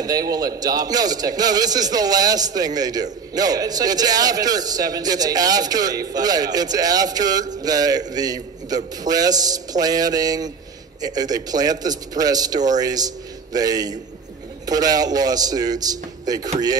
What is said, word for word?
They will adopt no, this technology. No, this is the last thing they do. No, yeah, it's, like it's after. Seven, seven it's after. Right. Out. It's after the the the press planning. They plant the press stories. They put out lawsuits. They create.